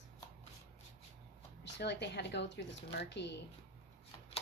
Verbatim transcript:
I just feel like they had to go through this murky